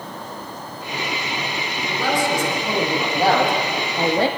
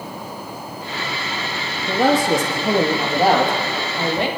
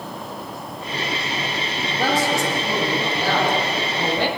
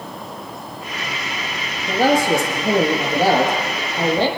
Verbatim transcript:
The house was pulling it out. I went